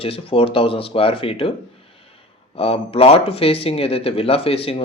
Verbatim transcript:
వచ్చేసి four thousand square feet. Plot facing ఏదైతే villa facing